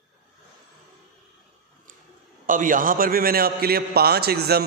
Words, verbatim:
अब यहाँ पर भी मैंने आपके लिए पांच एग्जाम